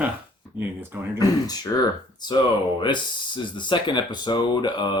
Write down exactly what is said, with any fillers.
You need to get going here, John? Sure. So, this is the second episode of